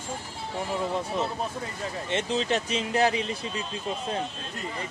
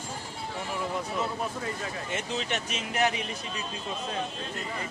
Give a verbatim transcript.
পনেরো বছর এই জায়গায় এই দুইটা চিংড়ি আর ইলিশি বিক্রি করছেন?